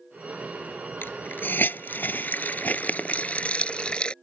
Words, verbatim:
(no speech)